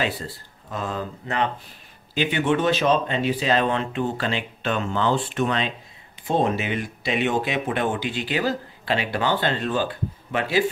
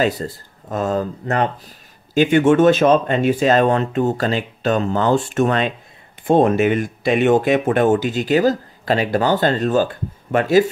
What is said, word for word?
devices. Um, now if you go to a shop and you say I want to connect a mouse to my phone, they will tell you okay, put a O T G cable, connect the mouse and it will work. But if